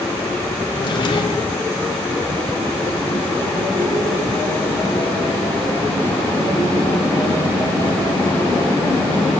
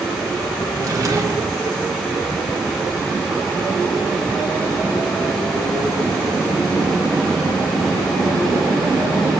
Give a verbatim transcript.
(no speech)